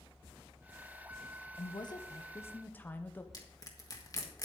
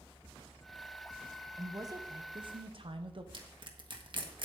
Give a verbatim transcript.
And was it like this in the time of the